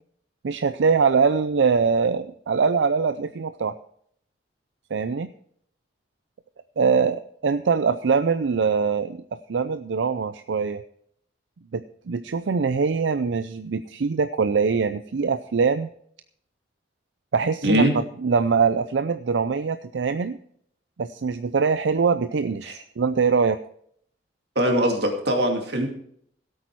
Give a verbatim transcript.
مش هتلاقي على الأقل على الأقل على الأقل هتلاقي فيه نكتة واحدة، فاهمني؟ آه، انت الافلام ال- الافلام الدراما شويه بت بتشوف ان هي مش بتفيدك ولا ايه؟ يعني في افلام بحس لما امم لما الافلام الدراميه تتعمل بس مش بطريقه حلوه بتقلش، ولا انت ايه رايك؟ فاهم قصدك طبعا. الفيلم